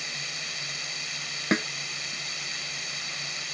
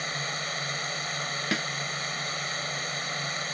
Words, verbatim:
(no speech)